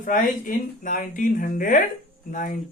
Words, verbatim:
Prize in nineteen hundred ninety.